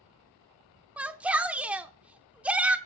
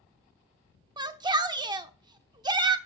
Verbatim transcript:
I'll kill you! Get out!